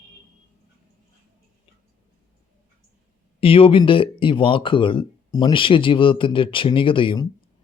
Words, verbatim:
ഇയ്യോബിൻ്റെ ഈ വാക്കുകൾ മനുഷ്യജീവിതത്തിൻ്റെ ക്ഷണികതയും